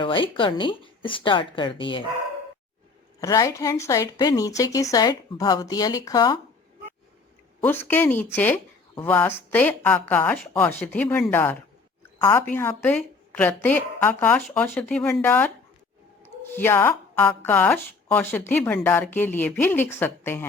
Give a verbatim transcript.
कार्रवाई करनी स्टार्ट कर दी है। राइट हैंड साइड पे नीचे की साइड भवदिया लिखा, उसके नीचे वास्ते आकाश औषधि भंडार। आप यहाँ पे कृते आकाश औषधि भंडार या आकाश औषधि भंडार के लिए भी लिख सकते हैं।